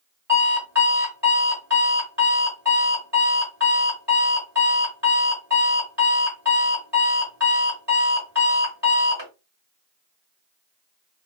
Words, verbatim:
(no speech)